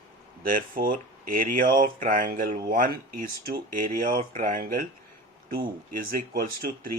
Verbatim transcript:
Therefore, area of triangle one is to area of triangle two is equals to three